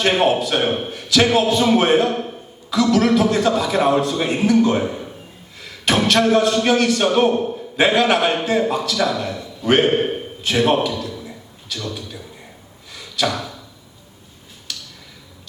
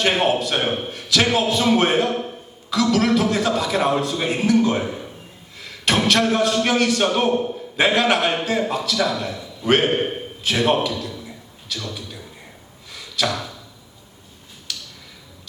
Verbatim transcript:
죄가 없어요. 죄가 없으면 뭐예요? 그 문을 통해서 밖에 나올 수가 있는 거예요. 경찰과 수경이 있어도 내가 나갈 때 막지는 않아요. 왜? 죄가 없기 때문에. 죄가 없기 때문이에요. 자,